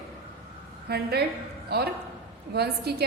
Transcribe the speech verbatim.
hundred और once की क्या